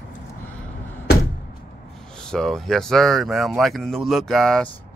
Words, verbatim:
So, yes, sir, man. I'm liking the new look, guys.